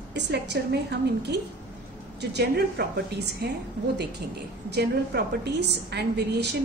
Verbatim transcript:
इस लेक्चर में हम इनकी जो जनरल प्रॉपर्टीज हैं वो देखेंगे। General properties and variation